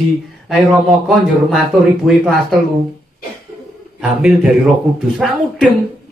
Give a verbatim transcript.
Ayo Rama konjur matur ibuke kelas telu. Hamil dari Roh Kudus. Ra mudeng.